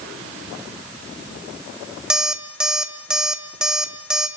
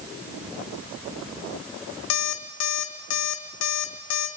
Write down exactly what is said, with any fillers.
(no speech)